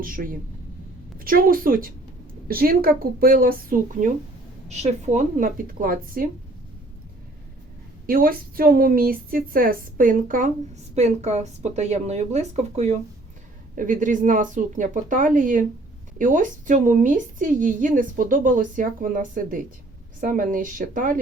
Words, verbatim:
іншої. В чому суть? Жінка купила сукню, шифон на підкладці. І ось в цьому місці це спинка, спинка з потаємною блискавкою, відрізна сукня по талії. І ось в цьому місці їй не сподобалось, як вона сидить. Саме нижче талії.